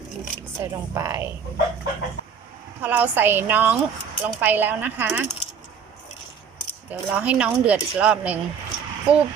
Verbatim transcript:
ใส่ลงไปพอเราใส่น้องลงไปแล้วนะคะเดี๋ยวรอให้น้องเดือดอีกรอบหนึ่งปู